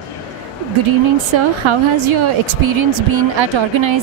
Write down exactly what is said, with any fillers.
Good evening, sir. How has your experience been at organizing